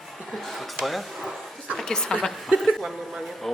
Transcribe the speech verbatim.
To twoje? Takie same. Mam normalnie.